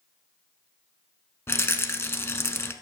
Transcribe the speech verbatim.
(no speech)